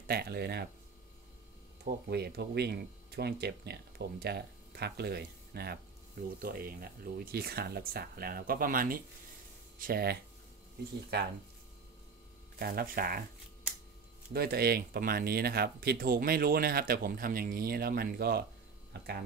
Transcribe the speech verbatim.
แตะเลยนะครับพวกเวทพวกวิ่งช่วงเจ็บเนี่ยผมจะพักเลยนะครับรู้ตัวเองแล้วรู้วิธีการรักษาแล้วก็ประมาณนี้แชร์วิธีการการรักษาด้วยตัวเองประมาณนี้นะครับผิดถูกไม่รู้นะครับแต่ผมทำอย่างนี้แล้วมันก็อาการ